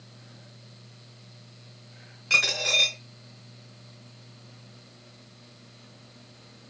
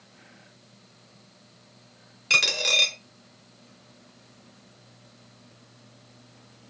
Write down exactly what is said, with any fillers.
(no speech)